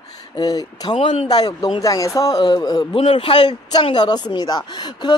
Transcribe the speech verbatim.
경원다육 농장에서 문을 활짝 열었습니다. 그런